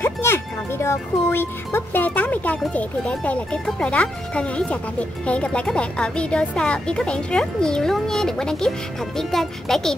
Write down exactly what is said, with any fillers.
thích nha. Còn video khui búp bê tám mươi k của chị thì đến đây là kết thúc rồi đó. Thân ái chào tạm biệt. Hẹn gặp lại các bạn ở video sau. Yêu các bạn rất nhiều luôn nha. Đừng quên đăng ký thành viên kênh để kỳ